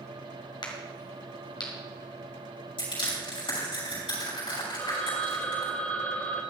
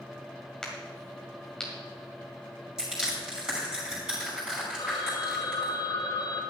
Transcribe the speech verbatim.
(no speech)